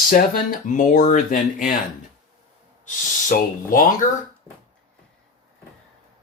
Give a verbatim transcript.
seven more than n. So longer?